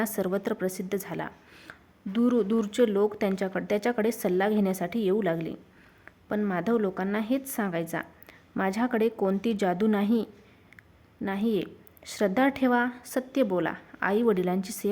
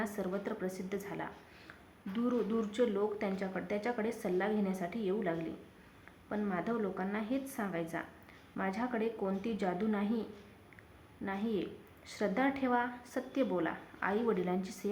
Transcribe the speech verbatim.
सर्वत्र प्रसिद्ध झाला. दूर दूरचे लोक त्यांच्याकडे त्याच्याकडे सल्ला घेण्यासाठी येऊ लागले. पण माधव लोकांना हेच सांगायचा, माझ्याकडे कोणती जादू नाही नाही आहे. श्रद्धा ठेवा, सत्य बोला, आई वडिलांची सेवा